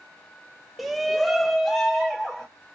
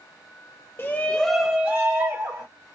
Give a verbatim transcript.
(no speech)